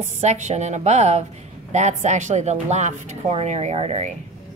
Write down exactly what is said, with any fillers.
section and above, that's actually the left coronary artery.